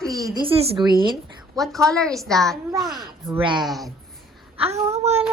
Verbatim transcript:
This is green. What color is that? Red. Red. Ah, wala.